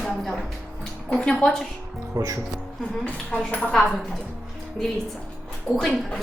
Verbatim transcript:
Йдемо. Кухню хочеш? Хочу. Угу. Хорошо, показуй тоді. Дивіться. Кухонька